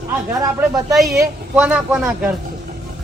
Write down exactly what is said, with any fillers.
આ ઘર આપણે બતાવીએ કોના કોના ઘર છે.